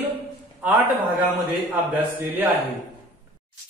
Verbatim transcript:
आठ भागामध्ये अभ्यासलेले आहे.